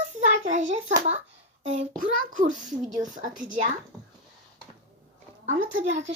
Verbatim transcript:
Size arkadaşlar sabah e, Kur'an kursu videosu atacağım. Ama tabii arkadaşlar